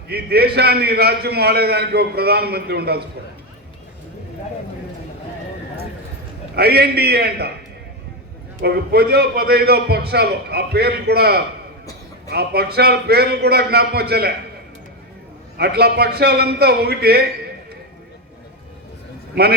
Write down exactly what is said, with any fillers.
ఈ దేశాన్ని రాజ్యం ఆడేదానికి ఒక ప్రధానమంత్రి ఉండాల్సి ఐఎన్డిఏ అంట ఒక పదో పదహైదో పక్షాలు ఆ పేర్లు కూడా ఆ పక్షాల పేర్లు కూడా జ్ఞాపకం వచ్చలే అట్లా పక్షాలంతా ఒకటి మన